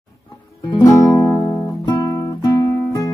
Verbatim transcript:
(no speech)